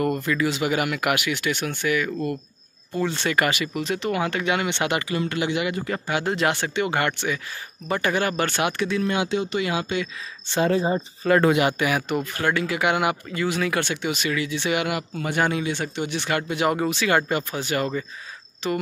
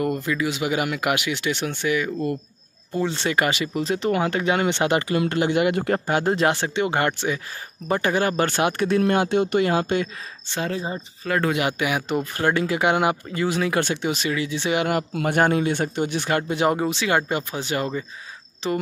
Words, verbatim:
तो वीडियोस वगैरह में काशी स्टेशन से वो पुल से, काशी पुल से, तो वहाँ तक जाने में सात आठ किलोमीटर लग जाएगा, जो कि आप पैदल जा सकते हो घाट से। बट अगर आप बरसात के दिन में आते हो तो यहाँ पे सारे घाट फ्लड हो जाते हैं, तो फ्लडिंग के कारण आप यूज़ नहीं कर सकते हो सीढ़ी, जिसके कारण आप मज़ा नहीं ले सकते हो। जिस घाट पे जाओगे उसी घाट पे आप फंस जाओगे।